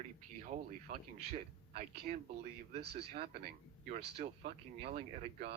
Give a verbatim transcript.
P. Holy fucking shit, I can't believe this is happening. You're still fucking yelling at a god.